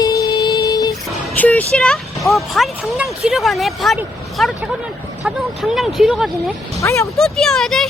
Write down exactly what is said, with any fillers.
줄 싫어? 어, 발이 당장 뒤로 가네. 발이 바로 제거는 자동 당장 뒤로 가지네. 아니야, 또 뛰어야 돼?